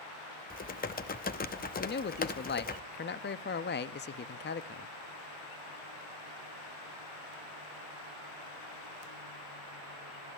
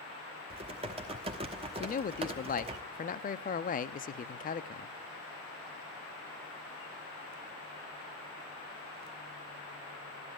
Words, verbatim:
We know what these were like, for not very far away is a heathen catacomb.